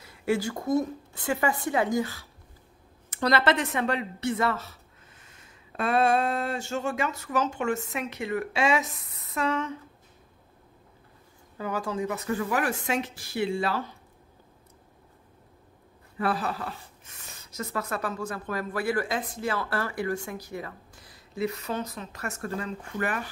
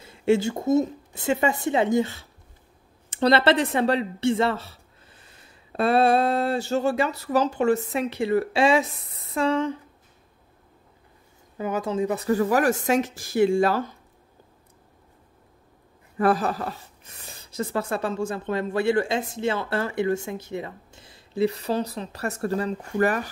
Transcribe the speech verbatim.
Et du coup, c'est facile à lire. On n'a pas des symboles bizarres. Euh, je regarde souvent pour le cinq et le S. Alors, attendez, parce que je vois le cinq qui est là. Ah, ah, ah. J'espère que ça ne va pas me poser un problème. Vous voyez, le S, il est en un et le cinq, il est là. Les fonds sont presque de même couleur.